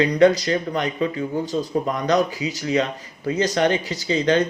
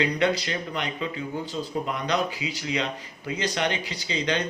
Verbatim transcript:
spindle shaped microtubule से उसको बांधा और खींच लिया, तो ये सारे खींच के इधर